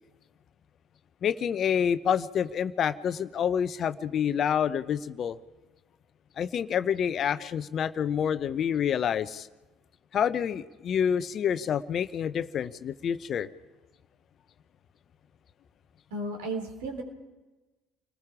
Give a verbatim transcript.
Making a positive impact doesn't always have to be loud or visible. I think everyday actions matter more than we realize. How do you see yourself making a difference in the future? Oh, I feel